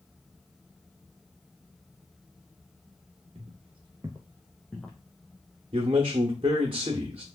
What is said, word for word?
You've mentioned varied cities.